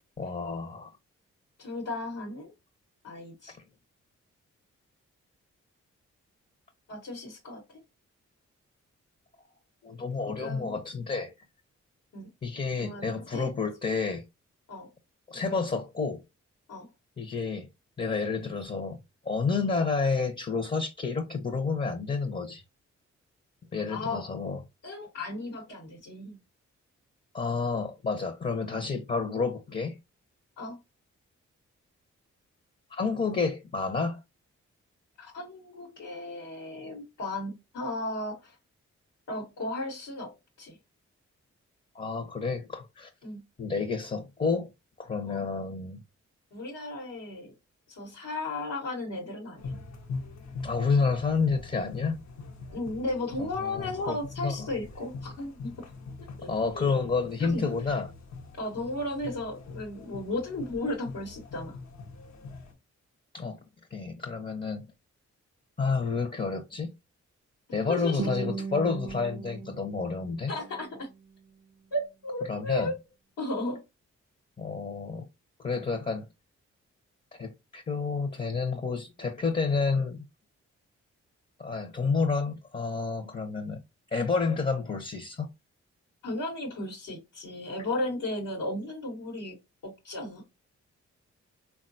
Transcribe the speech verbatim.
와, 둘 다 하는 아이지. 맞출 수 있을 것 같아? 어, 너무 어려운 것 같은데, 응. 이게 내가 좋아하는 물어볼 때 어, 세 번 썼고, 어, 이게 내가 예를 들어서 어느 나라에 주로 서식해 이렇게 물어보면 안 되는 거지. 예를 아, 들어서, 응, 아니밖에 안 되지. 아, 맞아. 그러면 다시 바로 물어볼게. 어, 한국에 많아? 한국에 많다라고 할 수는 없지. 아, 그래. 응, 네 개 썼고, 어, 그러면, 우리나라에서 살아가는 애들은 아니야. 아, 우리나라 사는 애들이 아니야? 응, 근데 뭐 아, 동물원에서 살 수도 그렇구나. 있고, 아, 그런 건 힌트구나. 어, 동물원에서는 뭐 모든 동물을 다 볼 수 있잖아. 오케이. 그러면은, 아, 왜 이렇게 어렵지? 네 발로도 다니고 두 발로도 다닌다니까 너무 어려운데? 그러면, 어, 어, 그래도 약간 대표되는 곳, 대표되는, 아, 동물원? 어, 그러면은, 에버랜드 가면 볼 수 있어? 당연히 볼 수 있지. 에버랜드에는 없는 동물이 없지 않아?